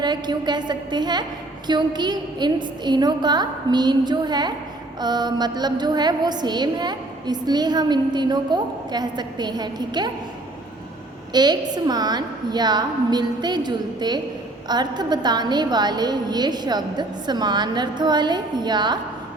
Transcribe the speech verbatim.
क्यों कह सकते हैं? क्योंकि इन तीनों का मीन जो है आ, मतलब जो है वो सेम है, इसलिए हम इन तीनों को कह सकते हैं। ठीक है, एक समान या मिलते जुलते अर्थ बताने वाले ये शब्द समान अर्थ वाले या